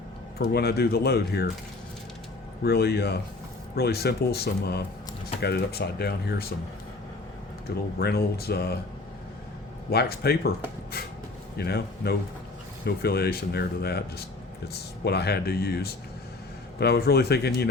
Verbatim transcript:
for when I do the load here. Really, uh, really simple. Some, uh, I got it upside down here. Some good old Reynolds uh, wax paper. You know, no, no affiliation there to that. Just it's what I had to use. But I was really thinking, you know.